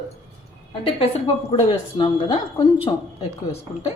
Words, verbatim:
అంటే పెసరపప్పు కూడా వేస్తున్నాం కదా, కొంచెం ఎక్కువ వేసుకుంటే